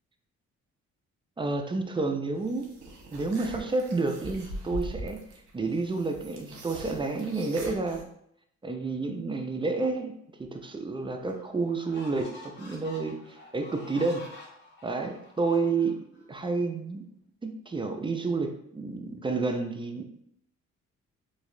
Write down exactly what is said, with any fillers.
Ờ, thông thường nếu nếu mà sắp xếp được ý, tôi sẽ để đi du lịch ý, tôi sẽ né những ngày lễ ra. Tại vì những ngày nghỉ lễ ấy, thì thực sự là các khu du lịch hoặc những nơi ấy cực kỳ đông. Đấy, tôi hay thích kiểu đi du lịch gần gần thì